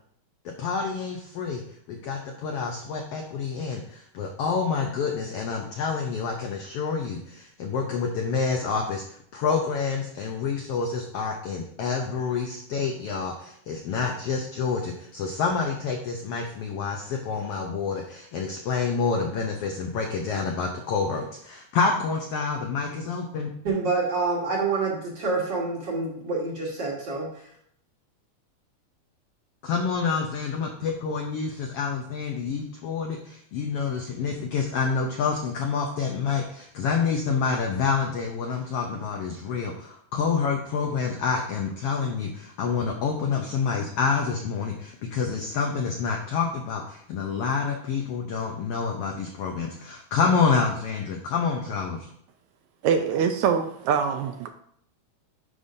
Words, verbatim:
The party ain't free. We've got to put our sweat equity in. But oh my goodness, and I'm telling you, I can assure you, in working with the mayor's office, programs and resources are in every state, y'all. It's not just Georgia. So somebody take this mic from me while I sip on my water and explain more of the benefits and break it down about the cohorts. Popcorn style, the mic is open. But um, I don't want to deter from, from what you just said, so. Come on, Alexander, I'm going to pick on you, since Alexander, you toured it, you know the significance. I know Charleston, come off that mic, because I need somebody to validate what I'm talking about is real. Cohort programs, I am telling you, I want to open up somebody's eyes this morning, because it's something that's not talked about, and a lot of people don't know about these programs. Come on, Alexandra, come on, Charles. And so, um,